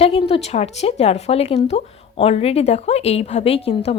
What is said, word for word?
কিন্তু ছাড়ছে, যার ফলে কিন্তু অলরেডি দেখো এইভাবেই কিন্তু